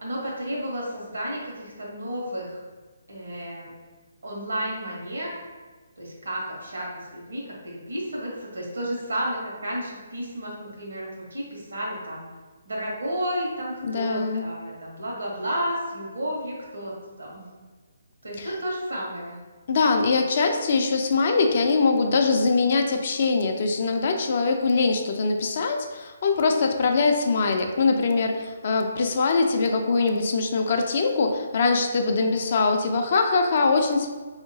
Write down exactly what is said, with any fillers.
Оно потребовало создания каких-то новых, э, онлайн-манер, то есть как общаться с людьми, как переписываться. То есть то же самое, как раньше в письмах, например, от руки писали там: "Дорогой там кто-то, Да. это бла-бла-бла, с любовью кто-то там". То есть тут то же самое. Да, и отчасти еще смайлики, они могут даже заменять общение. То есть иногда человеку лень что-то написать, он просто отправляет смайлик. Ну, например, э, прислали тебе какую-нибудь смешную картинку, раньше ты бы написал типа ха-ха-ха, очень